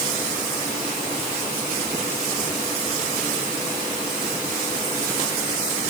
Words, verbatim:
(no speech)